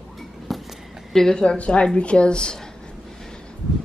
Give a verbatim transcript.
Do this outside because